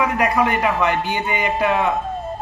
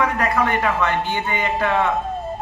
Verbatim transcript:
দেখালো এটা হয় বিয়েতে একটা